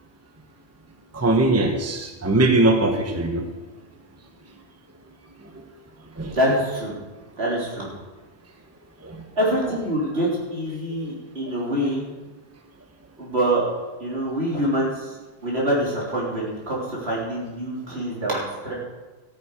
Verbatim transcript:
Convenience and maybe more confusion, you know. That is true. That is true. Everything will get easy in a way, but you know, we humans we never disappoint when it comes to finding new things that will stress.